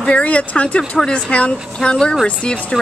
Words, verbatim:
Very attentive toward his hand handler, receives directions.